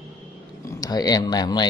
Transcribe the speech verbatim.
Thôi em này hôm nay